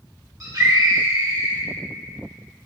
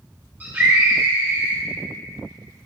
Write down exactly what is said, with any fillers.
(no speech)